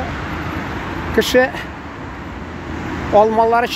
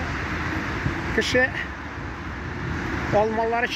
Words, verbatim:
Kışı olmaları